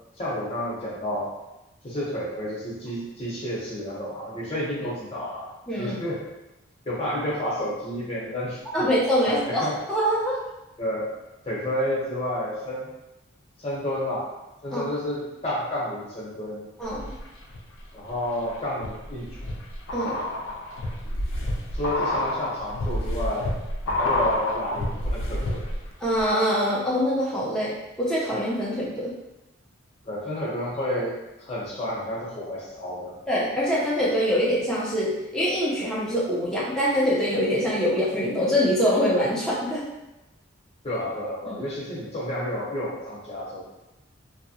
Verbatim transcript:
像我刚刚讲到，就是腿推就是机机械式那种啊，女生一定都知道啊，嗯、就是有办法一边滑手机一边但是。啊，没错没错。呃，腿推之外，深深蹲嘛，深蹲就是杠杠铃深蹲。嗯。然后杠铃硬举。嗯。除了这三项常做之外，还有哑铃跟腿蹲。嗯嗯嗯，哦，那个好累，我最讨厌分腿蹲。对，分腿蹲会很酸，好像是火在烧的。对，而且分腿蹲有一点像是，因为硬举他们不是无氧，但分腿蹲有一点像有氧运动，就是你做完会蛮喘的。对啊对啊，尤其是你重量又有又往上加重。